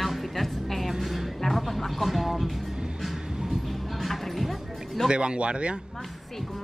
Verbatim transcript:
Outfitters, eh, la ropa es más como atrevida, loca, de vanguardia. Más, sí, como